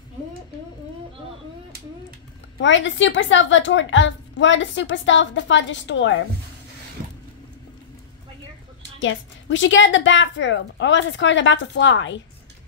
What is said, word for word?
We're in the super stuff the tor uh, we're in the super stuff the thunderstorm. Right here? Yes. We should get in the bathroom, or else this car's about to fly.